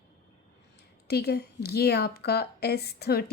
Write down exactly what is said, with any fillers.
ठीक है, ये आपका एस थर्टी